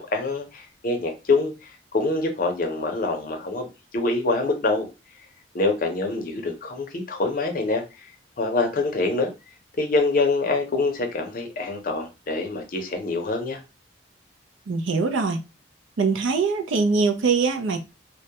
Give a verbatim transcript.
ăn, nghe nhạc chung cũng giúp họ dần mở lòng mà không có bị chú ý quá mức đâu. Nếu cả nhóm giữ được không khí thoải mái này nè, hoặc là thân thiện nữa, thì dần dần ai cũng sẽ cảm thấy an toàn để mà chia sẻ nhiều hơn nhé. Mình hiểu rồi. Mình thấy á, thì nhiều khi á, mà